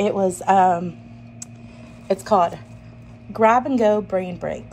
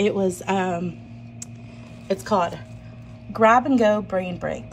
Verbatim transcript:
It was, um, it's called Grab and Go Brain Breaks.